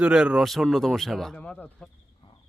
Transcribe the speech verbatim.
হুজুরের রস অন্যতম সেবা।